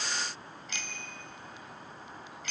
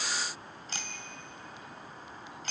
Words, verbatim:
(no speech)